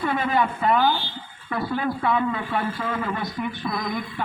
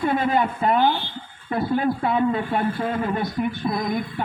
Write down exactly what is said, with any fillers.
आता तसलंच काम लोकांचं व्यवस्थित सुरळीत